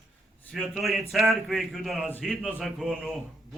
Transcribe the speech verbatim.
Святої Церкви, яку дала згідно закону,